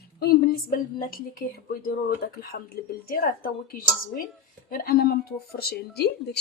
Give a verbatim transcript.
المهم بالنسبه للبنات اللي كيحبوا يديروا داك الحامض البلدي راه حتى هو كيجي زوين، غير انا ما متوفرش عندي داك